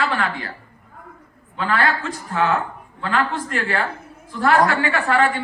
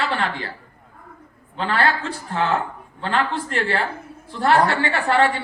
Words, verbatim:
बना दिया, बनाया कुछ था, बना कुछ दे गया, सुधार करने का सारा